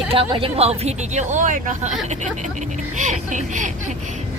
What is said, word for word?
เราก็ยังบอกผิดอีกอยู่โอ้ยเนาะ